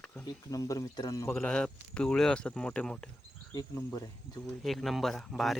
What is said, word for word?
एक नंबर मित्रांनो, बघला पिवळे असतात मोठे मोठे. एक नंबर आहे जो एक नंबर हा भारी.